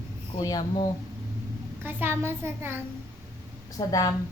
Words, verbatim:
Kuya mo. Kasama sa dam. Sa dam?